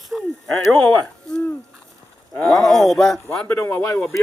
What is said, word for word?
Eh, yo wa. Mm. Wa o ba. Wa be don wa wa